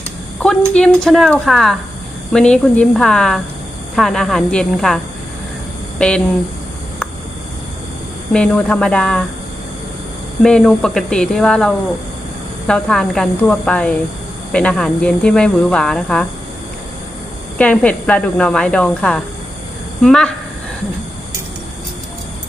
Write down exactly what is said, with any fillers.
คุณยิ้มชาแนลค่ะวันนี้คุณยิ้มพาทานอาหารเย็นค่ะเป็นเมนูธรรมดาเมนูปกติที่ว่าเราเราทานกันทั่วไปเป็นอาหารเย็นที่ไม่หวือหวานะคะแกงเผ็ดปลาดุกหน่อไม้ดองค่ะมา